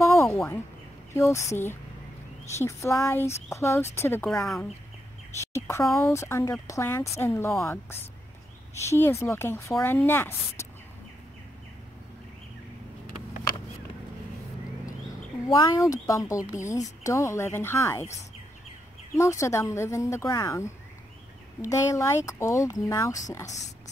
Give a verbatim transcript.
follow one, you'll see. She flies close to the ground. She crawls under plants and logs. She is looking for a nest. Wild bumblebees don't live in hives. Most of them live in the ground. They like old mouse nests.